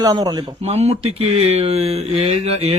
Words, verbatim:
പറഞ്ഞിപ്പോ മമ്മൂട്ടിക്ക് ഏഴ്